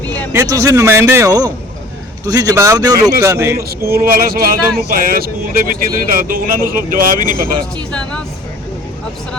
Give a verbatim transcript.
ਇਹ ਤੁਸੀਂ ਨੁਮਾਇੰਦੇ ਹੋ, ਤੁਸੀਂ ਜਵਾਬ ਦਿਓ ਲੋਕਾਂ ਦੇ। ਸਕੂਲ ਵਾਲਾ ਸਵਾਲ ਤੁਹਾਨੂੰ ਪਾਇਆ, ਸਕੂਲ ਦੇ ਵਿੱਚ ਹੀ ਤੁਸੀਂ ਦੱਸ ਦਿਓ, ਉਹਨਾਂ ਨੂੰ ਜਵਾਬ ਹੀ ਨਹੀਂ ਪਤਾ।